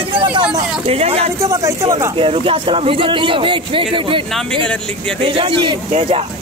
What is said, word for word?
तेजा जी इतने बका इतने बका आजकल हम वेट वेट वेट नाम भी गलत लिख दिया तेजा जी तेजा